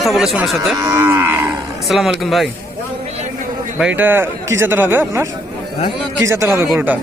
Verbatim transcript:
কথা বলেছি ওনার সাথে। আসসালামু আলাইকুম ভাই। ভাই এটা কি জাতের হবে আপনার? কি জাতের হবে গরুটা?